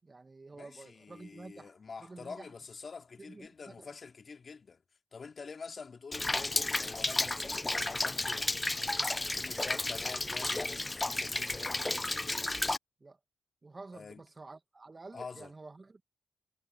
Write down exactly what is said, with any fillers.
يعني هو راجل ماشي، ناجح، مع راجل احترامي، ناجح بس صرف كتير بيزنس جدا ناجح. وفشل كتير جدا. طب انت ليه مثلا بتقول ان هو هو نجح في ايه؟ طب ما هو كان في في مسلسل هو كان بيعمل مسلسل جزء واحد. لا، وهازارد آه، بس هو على على الاقل يعني هازارد. هو هازارد